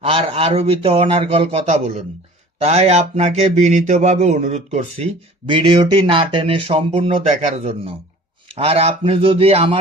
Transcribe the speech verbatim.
আর আরবিতে অনার্গল কথা বলুন। তাই আপনাকে বিনীতভাবে অনুরোধ করছি ভিডিওটি না টেনে সম্পূর্ণ দেখার জন্য। আর আপনি যদি আমার